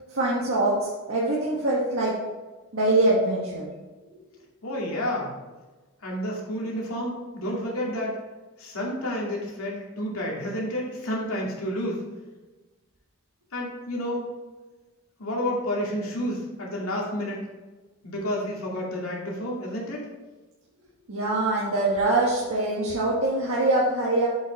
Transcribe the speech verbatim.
fun socks, everything felt like daily adventure. Oh, yeah. And the school uniform, don't forget that. Sometimes it felt too tight, hasn't it? Sometimes too loose. And you know, what about polishing shoes at the last minute because we forgot the night before, isn't it? Yeah, and the rush, parents shouting, hurry up, hurry up.